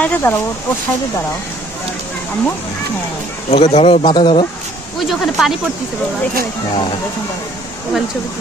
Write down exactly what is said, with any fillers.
সাইডে দাঁড়াও, ওর সাইডে দাঁড়াও আম্মু। হ্যাঁ ওকে ধরো, মাথা ধরো। ওই যে ওখানে পানি পড়তেছে বাবা, এখানে এখানে ছবি